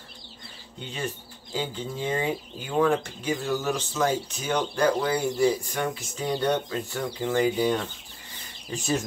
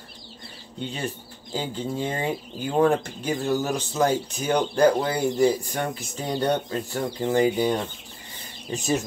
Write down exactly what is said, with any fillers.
you just engineer it. You want to give it a little slight tilt, that way that some can stand up and some can lay down. It's just